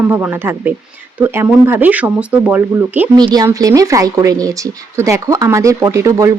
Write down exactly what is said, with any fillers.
সম্ভাবনা থাকবে। তো এমনভাবেই সমস্ত বলগুলোকে মিডিয়াম ফ্লেমে ফ্রাই করে নিয়েছি। তো দেখো আমাদের পটেটো বল